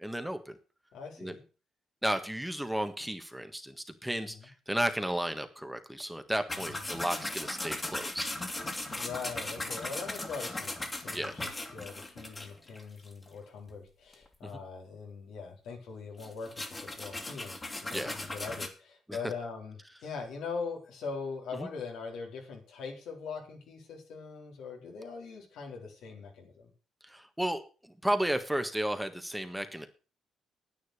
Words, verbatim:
and then open. I see. Then, now, if you use the wrong key, for instance, the pins, mm-hmm. they're not going to line up correctly. So at that point, the lock's going to stay closed. Right. Okay. Yeah. Yeah, the keys and the tins and or tumblers. Mm-hmm. Uh, and yeah, thankfully it won't work if it's wrong key. Yeah. But um, yeah, you know, so I mm-hmm. wonder then, are there different types of lock and key systems, or do they all use kind of the same mechanism? Well, probably at first they all had the same mechanism.